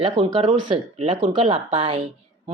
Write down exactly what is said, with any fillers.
แล้วคุณก็รู้สึกแล้วคุณก็หลับไป